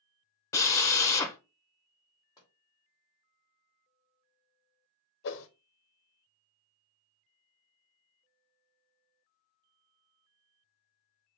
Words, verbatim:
(no speech)